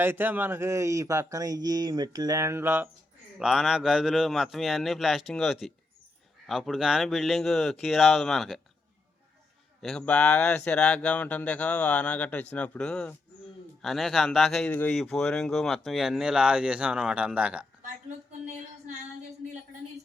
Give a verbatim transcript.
అయితే మనకు ఈ పక్కన ఈ మిడ్ ల్యాండ్లో లోన గదులు మొత్తం ఇవన్నీ ప్లాస్టింగ్ అవుతాయి. అప్పుడు కానీ బిల్డింగ్ కీ రావదు మనకి. ఇక బాగా చిరాగ్గా ఉంటుంది. ఇక వాన గట్ట వచ్చినప్పుడు అనేక అందాక ఇదిగో ఈ పోరింగ్ మొత్తం ఇవన్నీ లాగా చేసాం అన్నమాట. అందాక